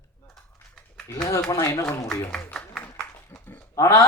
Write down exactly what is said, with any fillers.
இல்லாதப்ப நான் என்ன பண்ண முடியும்? ஆனா